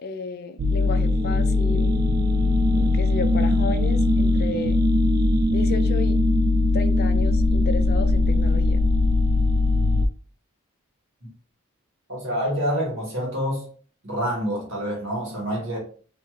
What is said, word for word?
eh, lenguaje fácil, qué sé yo, para jóvenes entre dieciocho y treinta años interesados en tecnología. O sea, hay que darle como ciertos rangos, tal vez, ¿no? O sea, no hay que